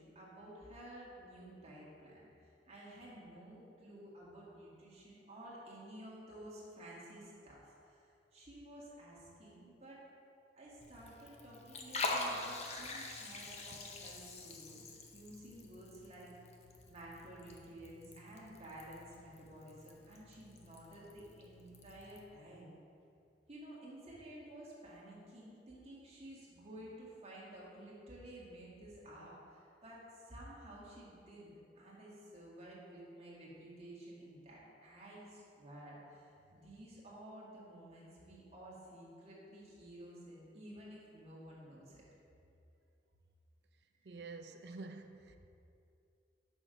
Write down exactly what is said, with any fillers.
about her new diet plan. I had no clue about nutrition or any of those fancy stuff she was asking, but I started talking like a true fan of health guru, using words like macronutrients and balanced metabolism, and she nodded the entire time. You know, inside I was panicking, thinking she's going to find out literally made this up. But somehow she did, and I survived with my reputation intact. I swear, these are the moments we are secretly heroes in, even if no one knows it. Yes,